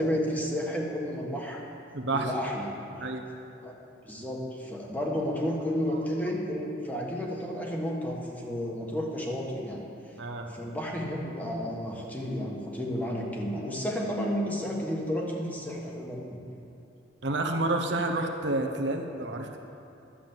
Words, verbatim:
تبعد فيه الساحل كل ما البحر يبقى احسن. ايوه بالظبط. فبرضه مطروح كل ما بتبعد، فعجيبه تعتبر اخر نقطه في مطروح كشواطئ يعني. اه فالبحر هناك بيبقى خطير يعني، خطير بمعنى الكلمه. والساحل طبعا الساحل اللي اتطرقت فيه في الساحل. انا اخر مره في ساحل رحت تلال، لو عرفت.